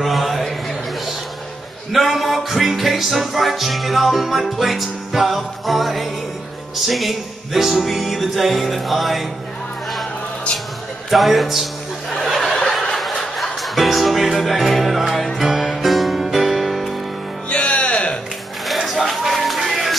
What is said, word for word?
No more cream cakes and fried chicken on my plate piled high, singing, this will be the day that I diet. This will be the day that I diet. Yeah! There's one for you.